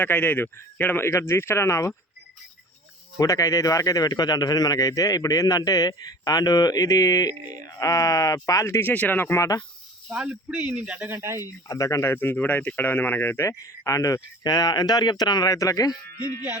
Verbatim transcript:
ఊటకు ఐదు ఐదు ఇక్కడ ఇక్కడ తీసుకురా నావు ఊటకు ఐదు ఐదు వరకు అయితే పెట్టుకోవచ్చు అంట ఫ్రెండ్స్ మనకైతే. ఇప్పుడు ఏంటంటే అండ్ ఇది పాలు తీసేసిరా ఒక మాట అర్ధ గంట అవుతుంది దూడ అయితే ఇక్కడ ఉంది మనకైతే. అండ్ ఎంతవరకు చెప్తారా రైతులకి